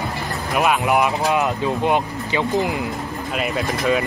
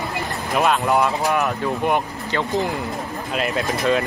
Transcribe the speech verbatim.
ระหว่างรอก็ดูพวกเกี๊ยวกุ้งอะไรไปเพลิน